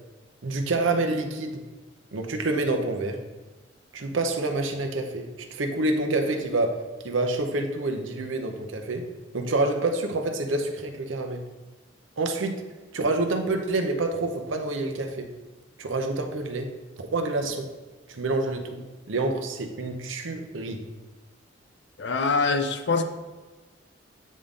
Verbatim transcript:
du caramel liquide. Donc tu te le mets dans ton verre, tu le passes sous la machine à café, tu te fais couler ton café qui va, qui va chauffer le tout et le diluer dans ton café. Donc tu rajoutes pas de sucre, en fait c'est déjà sucré avec le caramel. Ensuite, tu rajoutes un peu de lait, mais pas trop, faut pas noyer le café. Tu rajoutes un peu de lait, trois glaçons, tu mélanges le tout. Léandre, c'est une tuerie. Ah, je pense